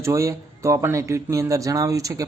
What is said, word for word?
જોઈએ તો આપણને ટ્વીટની અંદર જણાવ્યું છે કે